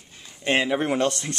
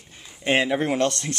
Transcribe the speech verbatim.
and everyone else thinks